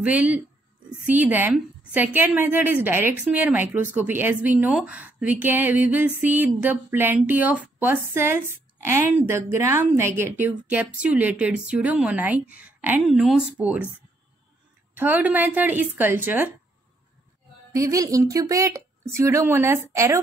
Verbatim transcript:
will see them. Second method is direct smear microscopy. As we know, we can we will see the plenty of pus cells and the gram negative capsulated pseudomonas and no spores. Third method is culture. We will incubate Pseudomonas aerobica